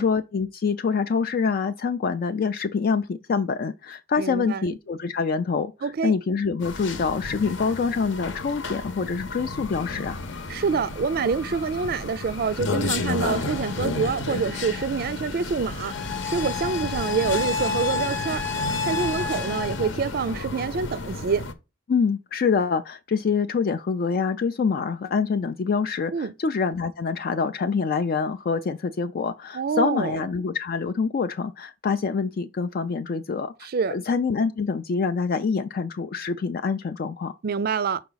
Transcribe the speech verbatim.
说定期抽查超市啊、餐馆的样食品样品样本，发现问明白。题就追查源头。那 OK，你平时有没有注意到食品包装上的抽检或者是追溯标识啊？是的，我买零食和牛奶的时候，就经常看到抽检合格或者是食品安全追溯码，水果箱子上也有绿色合格标签儿，餐厅门口呢也会贴放食品安全等级。嗯，是的，这些抽检合格呀、追溯码儿和安全等级标识，嗯，就是让大家能查到产品来源和检测结果。扫码呀，哦，能够查流通过程，发现问题更方便追责。呃是，餐厅的安全等级让大家一眼看出食品的安全状况。明白了。